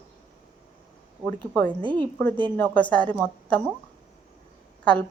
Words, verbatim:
ఉడికిపోయింది. ఇప్పుడు దీన్ని ఒకసారి మొత్తము కలుపు